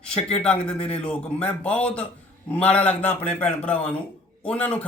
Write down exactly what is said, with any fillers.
ਛਿੱਕੇ ਟੰਗ ਦਿੰਦੇ ਨੇ ਲੋਕ। ਮੈਂ ਬਹੁਤ ਮਾੜਾ ਲੱਗਦਾ ਆਪਣੇ ਭੈਣ ਭਰਾਵਾਂ ਨੂੰ, ਉਹਨਾਂ ਨੂੰ